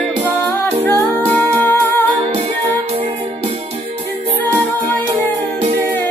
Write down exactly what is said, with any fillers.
(no speech)